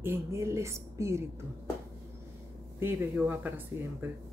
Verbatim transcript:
en el Espíritu. Vive Jehová para siempre.